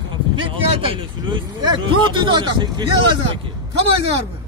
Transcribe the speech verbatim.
Ketga aytay. E, ko'tingni aytaman. Yig'asan. Qamaydilarmi?